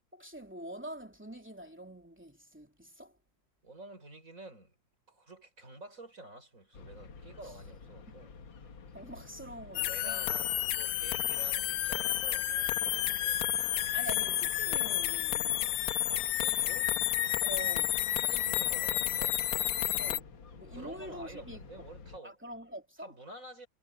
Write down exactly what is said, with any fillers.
혹시 뭐 원하는 분위기나 이런 게 있, 있어? 원하는 분위기는 그렇게 경박스럽진 않았으면 좋겠어. 내가 끼가 많이 없어갖고. 경박스러운 거. 내가 뭐 계획기를 하면서 입장을 한다던가. 아니, 아니, 스튜디오 얘기. 아, 스튜디오? 사진 찍는 거라는 거. 어, 뭐 인물 중심이 있고. 아, 그런 거 없어? 다 무난하지.